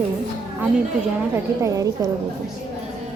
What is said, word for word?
आम्ही पूजनासाठी तयारी करत होतो.